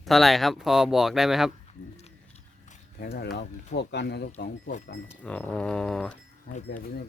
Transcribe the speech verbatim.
เท่าไหร่ครับพอบอกได้ไหมครับแค่ถ้าเราพวกกันเราต้องสองพวกกันอ๋อให้แต่ที่นี่